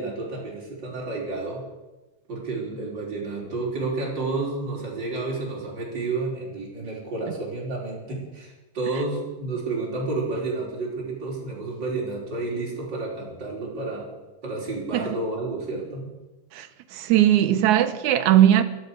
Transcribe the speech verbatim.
vallenato también esté tan arraigado, porque el, el vallenato creo que a todos nos ha llegado y se nos ha metido en el, en el corazón y en la mente. Todos nos preguntan por un vallenato, yo creo que todos tenemos un vallenato ahí listo para cantarlo, para, para silbarlo o algo, ¿cierto? Sí, y sabes que a mí